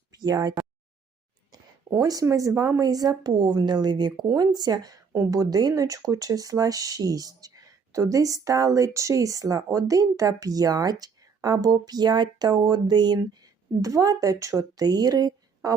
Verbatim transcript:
п'ять. Ось ми з вами і заповнили віконця у будиночку числа шість. Туди стали числа один та п'ять, або п'ять та один, два та чотири,